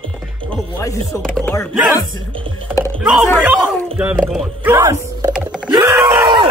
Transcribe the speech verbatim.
Oh, why is it so garbage? Yes! No, we all! Gavin, come on. Yes! Yeah!